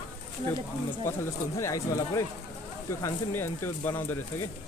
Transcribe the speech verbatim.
त्यो पसल जस्तो हुन्छ नि आइसवाला पुरै त्यो खान्छु नि अनि त्यो बनाउँदो रहेछ कि